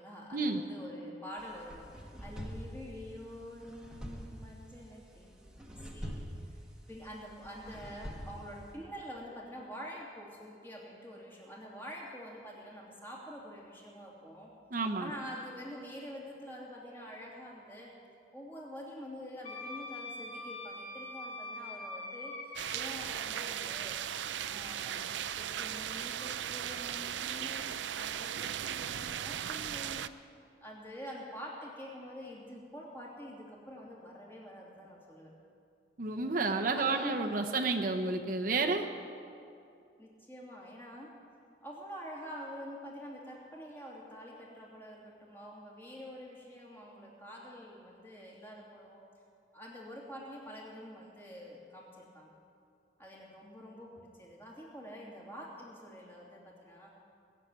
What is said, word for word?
ஒரு பாடல் அந்த அந்த அவங்களோட பின்னலில் வந்து பார்த்தீங்கன்னா வாழைப்பூ சுருட்டி அப்படின்ட்டு ஒரு விஷயம். அந்த வாழைப்பூ வந்து பார்த்தீங்கன்னா நம்ம சாப்பிடக்கூடிய விஷயமா இருக்கும். ஆனால் அது வந்து வேறு விதத்தில் வந்து பார்த்தீங்கன்னா அழகாக வந்து ஒவ்வொரு வரியும் வந்து அந்த பெண்ணுக்காக செதுக்கி இருப்பாங்க. இத்தனைக்கும் வந்து பார்த்தீங்கன்னா அவர் வந்து அது அந்த பாட்டு கேட்கும்போது இது போல் பாட்டு இதுக்கப்புறம் வந்து வரவே வராது தான் நான் சொல்லுவேன். ரொம்ப அழகான ஒரு ரசனைங்க உங்களுக்கு. வேற? நிச்சயமா. ஏன்னா அவ்வளோ அழகாக அவர் வந்து பார்த்தீங்கன்னா அந்த கற்பனையிலே அவர் தாலி கட்டுற போல இருக்கட்டும், அவங்க வேறு ஒரு விஷயம் அவங்களோட காதல் வந்து இல்லாத போலவும் அந்த ஒரு பாட்டிலேயே பல விதம் வந்து காமிச்சிருப்பாங்க. அது எனக்கு ரொம்ப ரொம்ப பிடிச்சது. அதே போல் இந்த வாக்கு சொல்லையில் வந்து பார்த்தீங்கன்னா